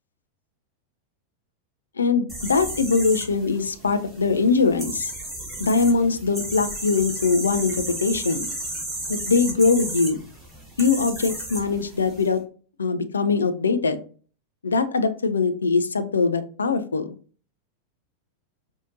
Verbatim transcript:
And that evolution is part of their endurance. Diamonds don't lock you into one interpretation, but they grow with you. New objects manage that without uh, becoming outdated. That adaptability is subtle but powerful.